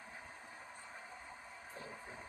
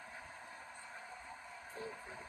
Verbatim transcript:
Okay.